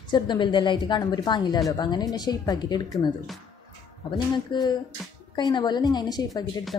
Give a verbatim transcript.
ചെറുതും വലുതെല്ലാമായിട്ട് കാണുമ്പോൾ ഒരു പാങ്ങില്ലല്ലോ. അപ്പോൾ അങ്ങനെ തന്നെ ഷേപ്പാക്കിയിട്ട് എടുക്കുന്നത്. അപ്പോൾ നിങ്ങൾക്ക് കഴിയുന്ന പോലെ നിങ്ങൾ അതിനെ ഷേപ്പാക്കിയിട്ട് എടുത്താൽ